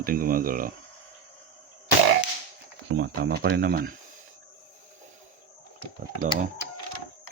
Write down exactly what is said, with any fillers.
Ating gumagalaw. Tama pa rin naman. Tatlo.